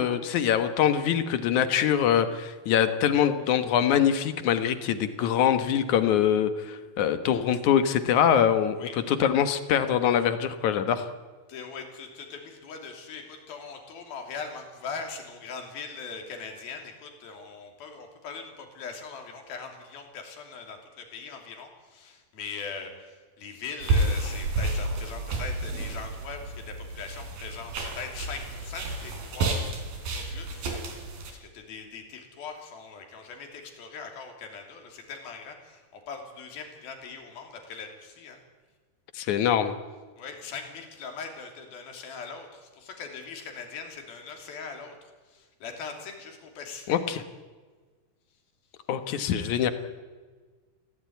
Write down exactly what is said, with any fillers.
Euh, tu sais, il y a autant de villes que de nature. euh, Il y a tellement d'endroits magnifiques, malgré qu'il y ait des grandes villes comme euh, euh, Toronto, et cetera. euh, on, on Oui. peut totalement se perdre dans la verdure, quoi. J'adore. T'es- ouais, tu tu- t'as mis le doigt dessus. Écoute, Toronto, Montréal, Vancouver, c'est nos grandes villes euh, canadiennes. Écoute, on peut, on peut parler d'une population d'environ quarante millions de personnes euh, dans tout le pays environ. Mais euh, les villes, euh, c'est peut-être, ça représente peut-être les endroits où il y a de la population représente peut-être cinq pour cent du territoire, pas plus. Parce que tu as des, des territoires qui sont, euh, qui n'ont jamais été explorés encore au Canada. Là, c'est tellement grand. On parle du deuxième plus grand pays au monde après la Russie. Hein. C'est énorme. Oui, cinq mille kilomètres d'un d'un océan à l'autre. C'est pour ça que la devise canadienne, c'est d'un océan à l'autre. L'Atlantique jusqu'au Pacifique. Ok. Ok, c'est génial.